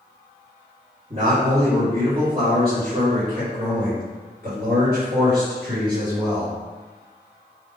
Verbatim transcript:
Not only were beautiful flowers and shrubbery kept growing, but large forest trees as well.